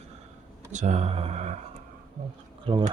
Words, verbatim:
자, 그러면